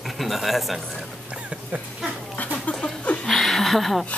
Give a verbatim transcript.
何やさんかや